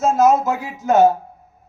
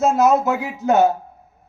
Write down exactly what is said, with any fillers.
नाव बघितलं